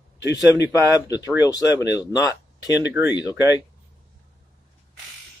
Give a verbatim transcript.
two seventy-five to three oh seven is not ten degrees, okay?